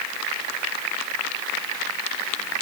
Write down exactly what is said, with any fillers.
(no speech)